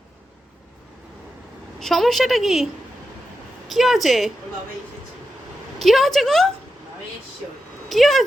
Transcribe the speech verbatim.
সমস্যাটা কি? কি হয়েছে? কি হয়েছে গো? কি হয়েছে?